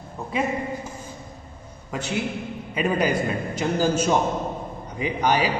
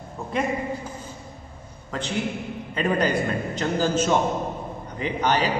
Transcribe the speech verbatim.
Okay, પછી advertisement ચંદન shop. હવે આ એક